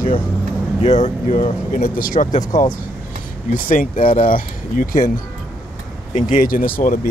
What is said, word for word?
You're, you're, you're in a destructive cult. You think that uh, you can engage in this sort of behavior.